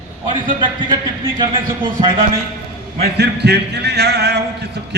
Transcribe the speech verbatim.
और इसे व्यक्तिगत टिप्पणी करने से कोई फायदा नहीं। मैं सिर्फ खेल के लिए यहाँ आया हूँ कि सब